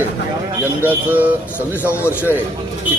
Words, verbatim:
यंदाचं सव्वीसावं वर्ष आहे की